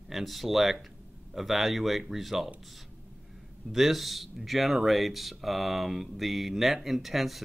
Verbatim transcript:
and select Evaluate Results. This generates um, the net intensity